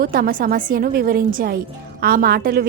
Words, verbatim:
తమ సమస్యను వివరించాయి. ఆ మాటలు